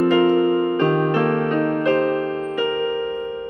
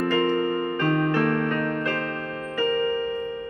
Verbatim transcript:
(no speech)